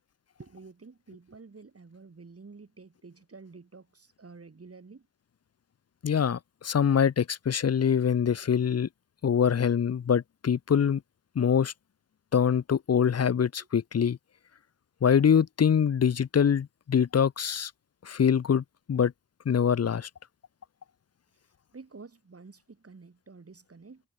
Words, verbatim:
Do you think people will ever willingly take digital detox uh, regularly? Yeah, some might, especially when they feel overwhelmed, but people most turn to old habits quickly. Why do you think digital detox feel good but never last? Because once we connect or disconnect,